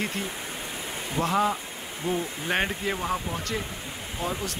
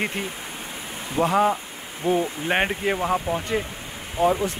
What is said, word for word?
थी, वहाँ वो लैंड किए, वहाँ पहुँचे और उस